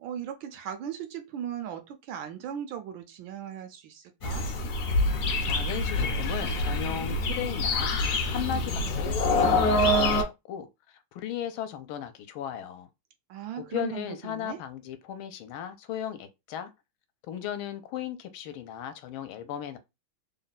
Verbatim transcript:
어 이렇게 작은 수집품은 어떻게 안정적으로 진열할 수 있을까? 작은 수집품은 전용 트레이나 칸막이 박스를 사용하면 안전하고 분리해서 정돈하기 좋아요. 아 그런 목표는 방법이 산화 있네. 방지 포맷이나 소형 액자, 동전은 코인 캡슐이나 전용 앨범에 넣어